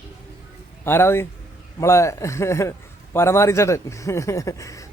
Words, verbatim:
ആരാതി നമ്മളെ പരനാരി ചേട്ടൻ